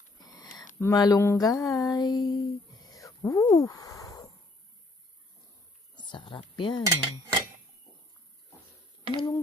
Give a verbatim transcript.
Malunggay. Woo! Sarap yan. Malunggay.